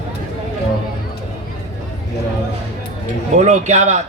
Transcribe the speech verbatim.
बोलो क्या बात।